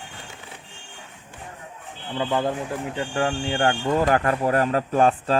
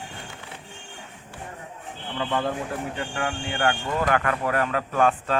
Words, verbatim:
আমরা বাজার মোটে মিটারটা নিয়ে রাখবো, রাখার পরে আমরা প্লাসটা